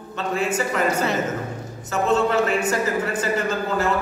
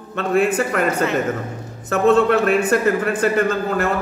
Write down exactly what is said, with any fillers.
మన rain set finite set అవుతుంది. Suppose ఒక రెయిన్ సెట్ ఇన్ఫినిట్ సెట్ ఏందనుకోండి